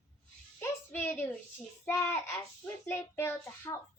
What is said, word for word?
This video she said as swiftly built a house.